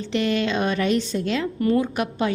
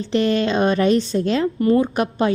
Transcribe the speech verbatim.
ಮತ್ತು ರೈಸ್ಗೆ ಮೂರು ಕಪ್